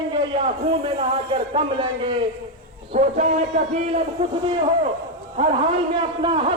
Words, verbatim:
या खूह में नहाकर दम लेंगे। सोचा है कफील अब कुछ भी हो, हर हाल में अपना हक